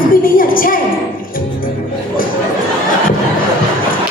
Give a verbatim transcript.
भी नहीं अच्छा है।